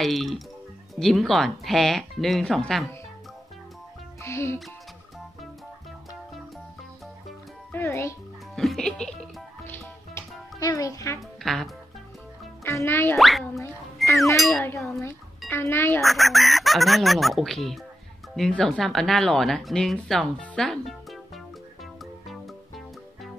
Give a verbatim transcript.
ยิ้มก่อนแพ้หนึ่งสองสามไม่ไม่ไม่ครับครับเอาหน้าหยอดๆไหมเอาหน้าหยอดๆไหมเอาหน้าหยอดๆไหมเอาหน้าหล่อๆโอเคหนึ่งสองสามเอาหน้าหล่อนะหนึ่งสองสาม